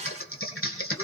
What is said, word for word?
(no speech)